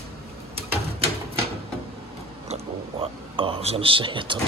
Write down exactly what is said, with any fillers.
Oh, I was going to say, I don't